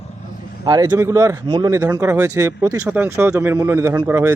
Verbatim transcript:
আর এই জমিগুলোর মূল্য নির্ধারণ করা হয়েছে, প্রতি শতাংশ জমির মূল্য নির্ধারণ করা হয়েছে